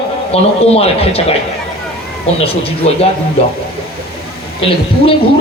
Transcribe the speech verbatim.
ono umar khecha gai onna sochi jual ga dunda kele pure